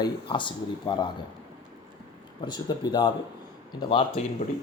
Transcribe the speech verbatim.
ஆசீர்வதிப்பாராக. பரிசுத்த பிதாவே, இந்த வார்த்தையின்படி